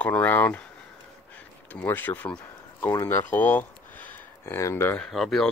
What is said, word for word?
going around, keep the moisture from going in that hole, and uh, I'll be all